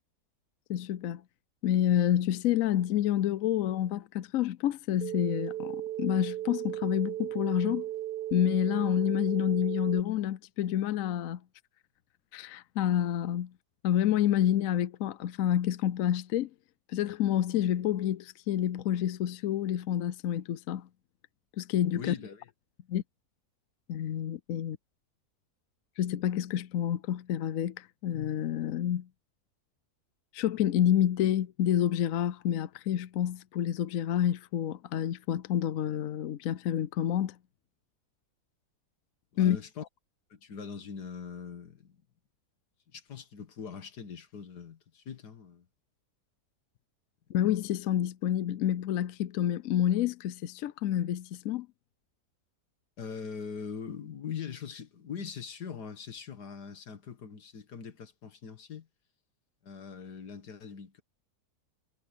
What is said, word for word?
C'est super. Mais heu, tu sais, là, dix millions d'euros en vingt-quatre heures, je pense, c'est en bah, je pense qu'on travaille beaucoup pour l'argent, mais là, en imaginant dix millions d'euros, on a un petit peu du mal à à à vraiment imaginer avec quoi enfin, qu'est-ce qu'on peut acheter. Peut-être moi aussi, je vais pas oublier tout ce qui est les projets sociaux, les fondations et tout ça, tout ce qui est Oui, éducation. bah oui. Heu et je sais pas qu'est-ce que je pourrais encore faire avec. Heu, shopping illimité, des objets rares, mais après, je pense pour les objets rares, il faut, heu, il faut attendre, heu, ou bien faire une commande. Bah, Mais heu, je pense que tu vas dans une, heu, je pense que tu dois pouvoir acheter des choses, heu, tout de suite, hein, heu. bah oui, s'ils sont disponibles. Mais pour la crypto monnaie, est-ce que c'est sûr comme investissement? Heu, oui, il y a des choses qui oui, c'est sûr, heu, c'est sûr, heu, c'est un peu comme c'est comme des placements financiers. Heu, l'intérêt du bitcoin